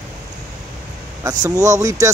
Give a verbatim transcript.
That's some lovely